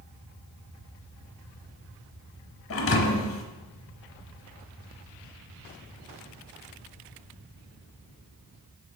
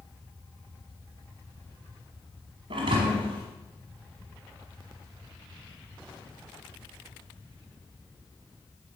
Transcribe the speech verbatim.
(no speech)